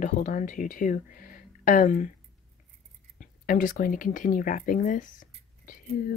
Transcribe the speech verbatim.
to hold on to too. Um, I'm just going to continue wrapping this to